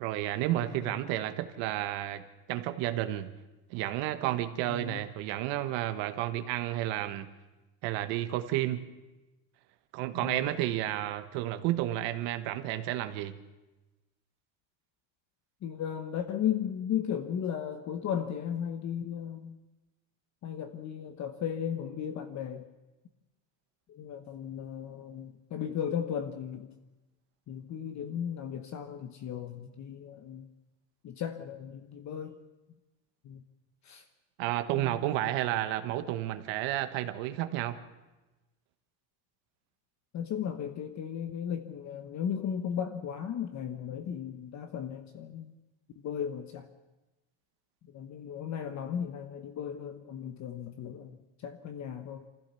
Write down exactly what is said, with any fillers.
Rồi à, nếu mà khi rảnh thì lại thích là chăm sóc gia đình, dẫn à, con đi chơi nè, rồi dẫn à, và vợ con đi ăn, hay là hay là đi coi phim. Còn còn em á thì à, thường là cuối tuần là em em rảnh thì em sẽ làm gì? Thì ờ, đấy như, như kiểu như là cuối tuần thì em hay đi ờ, hay gặp đi cà phê uống bia với bạn bè. Nhưng mà còn ờ, ngày bình thường trong tuần thì thì khi đến làm việc xong thì chiều đi ờ, đi chạy hoặc là đi, đi bơi. Ừ. À, tuần nào cũng vậy hay là là mỗi tuần mình sẽ thay đổi khác nhau? Nói chung là về cái cái cái, cái lịch ờ, nếu như không không bận quá một ngày nào đấy thì đa phần em sẽ đi bơi hoặc chạy. Còn nhưng mà hôm nay là nóng thì hay hay đi bơi hơn, còn bình thường là chủ yếu là chạy quanh nhà thôi.